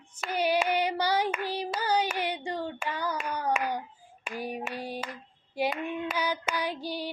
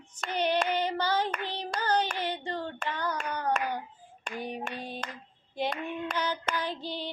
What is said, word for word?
చే మహిమయెదుట ఇవి ఎన్న తగి